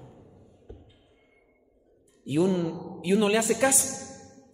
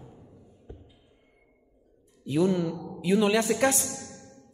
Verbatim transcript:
Y, un, y uno le hace caso.